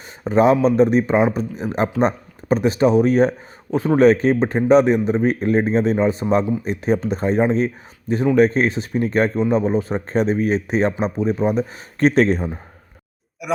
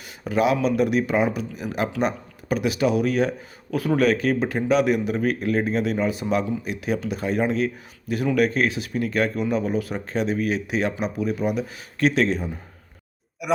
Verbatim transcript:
ਰਾਮ ਮੰਦਰ ਦੀ ਪ੍ਰਾਣ ਆਪਣਾ ਪ੍ਰਤਿਸ਼ਠਾ ਹੋ ਰਹੀ ਹੈ, ਉਸ ਨੂੰ ਲੈ ਕੇ ਬਠਿੰਡਾ ਦੇ ਅੰਦਰ ਵੀ ਲੇਡੀਆਂ ਦੇ ਨਾਲ ਸਮਾਗਮ ਇੱਥੇ ਆਪਣੇ ਦਿਖਾਏ ਜਾਣਗੇ, ਜਿਸ ਨੂੰ ਲੈ ਕੇ ਐਸ ਐਸ ਪੀ ਨੇ ਕਿਹਾ ਕਿ ਉਹਨਾਂ ਵੱਲੋਂ ਸੁਰੱਖਿਆ ਦੇ ਵੀ ਇੱਥੇ ਆਪਣਾ ਪੂਰੇ ਪ੍ਰਬੰਧ ਕੀਤੇ ਗਏ ਹਨ।